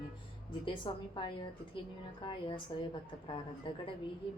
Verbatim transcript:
जिथे स्वामी पाय तिथे न्यूनकाय स्वयं भक्त प्रारब्ध घडवी ही